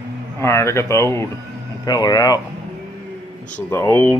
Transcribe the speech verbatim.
Alright, I got the old impeller out. This is the old